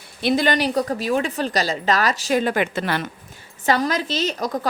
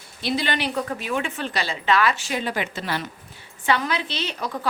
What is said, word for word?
ఇందులోనే ఇంకొక beautiful colour dark షేడ్లో పెడుతున్నాను. సమ్మర్కి ఒక